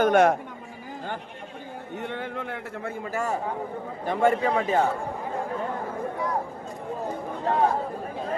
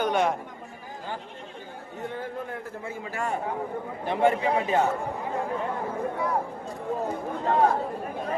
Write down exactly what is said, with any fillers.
சம்பாதிக்க மாட்டா சம்பாதிப்பே மாட்டியா